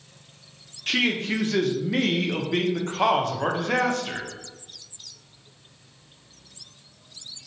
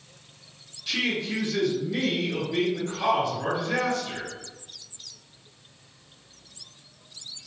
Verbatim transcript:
She accuses me of being the cause of our disaster.